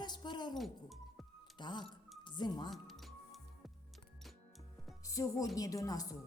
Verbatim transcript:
Без пора року. Так, зима. Сьогодні до нас у